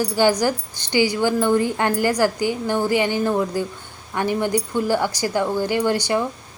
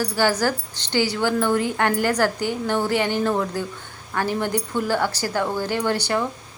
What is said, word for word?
गाजत स्टेजवर नवरी आणल्या जाते, नवरी आणि नवरदेव, आणि मध्ये फुलं अक्षता वगैरे वर्षाव